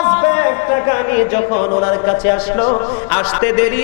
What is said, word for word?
bag টাকা নিয়ে যখন ওনার কাছে আসলো, আসতে দেরি